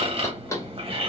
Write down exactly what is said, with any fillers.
(no speech)